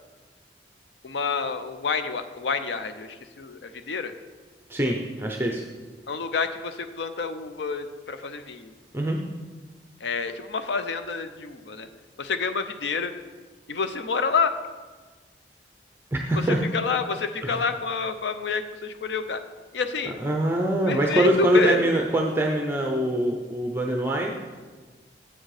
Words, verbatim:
uma wine, wine yard, eu esqueci, a videira? Sim, achei isso. É um lugar que você planta uva para fazer vinho. Uhum. É tipo uma fazenda de uva, né? Você ganha uma videira e você mora lá. Você fica lá, você fica lá com a, com a mulher que você escolheu, cara. E assim... Ah, mas quando, quando, termina, quando termina o, o Blended Wine,